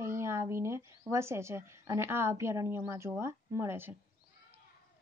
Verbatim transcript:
અહીંયા આવીને વસે છે અને આ અભયારણ્યમાં જોવા મળે છે.